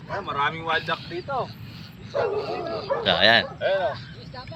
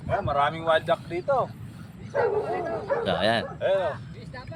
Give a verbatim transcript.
Ay, maraming wild duck dito. So, ayan. Ayan o.